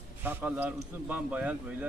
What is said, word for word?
Sakallar uzun, bambayağı böyle